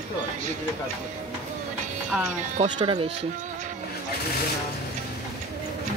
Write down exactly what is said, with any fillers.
কষ্টটা বেশি।